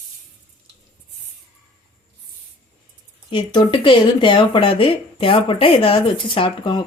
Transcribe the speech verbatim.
இது தொட்டுக்க எதுவும் தேவைப்படாது. தேவைப்பட்டால் ஏதாவது வச்சு சாப்பிட்டுக்கோங்க.